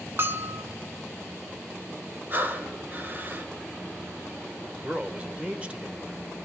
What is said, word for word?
We're almost engaged again.